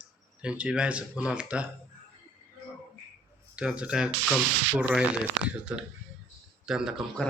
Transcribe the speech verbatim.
त्यांची बायचा फोन आलता, त्यांचं काय काम पूर्ण राहिलं आहे कसं तर त्यांना काम करा.